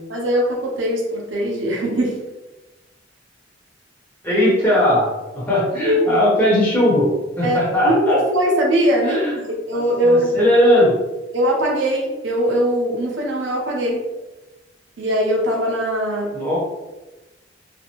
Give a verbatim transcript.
Mas aí eu capotei os por três dias. Eita! Ah, o pé de chumbo. É, não foi, sabia? Eu, eu, Acelerando. eu apaguei. Eu, eu, não foi não, eu apaguei. E aí eu tava na. Bom.